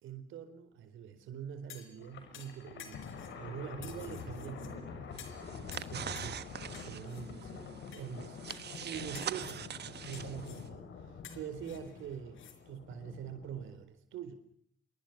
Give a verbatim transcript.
en torno a ese bebé. Son unas alegrías increíbles. Bueno, la vida le cambia. Tú decías que tus padres eran proveedores tuyos.